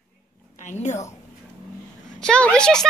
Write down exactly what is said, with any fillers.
I know. So we should start.